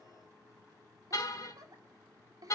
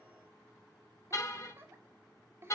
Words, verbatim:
(no speech)